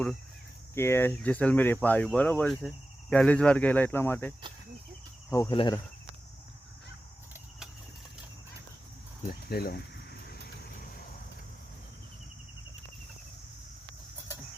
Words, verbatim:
કે જેસલમેર એપા આવ્યું બરાબર છે, પહેલી જ વાર ગયેલા એટલા માટે હો ખેલા લે લઈ લઉં